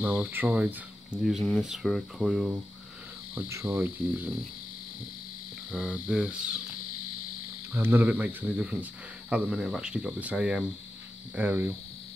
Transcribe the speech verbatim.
Now I've tried using this for a coil, I tried using uh, this, and none of it makes any difference. At the minute I've actually got this A M aerial